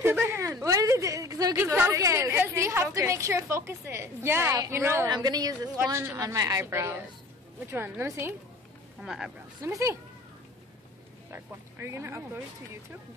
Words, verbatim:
to the hand. What did it? So it can focus. Because you have focus. to make sure it focuses. Yeah. Right? You know, I'm gonna use this one on my eyebrows. Videos. Which one? Let me see. On my eyebrows. Let me see. Dark one. Are you gonna oh. upload it to YouTube?